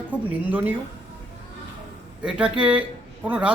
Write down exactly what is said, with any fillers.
খুব নিন্দনীয়। এটাকে কোনো